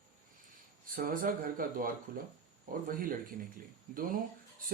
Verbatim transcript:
सहसा घर का द्वार खुला और वही लड़की निकली। दोनों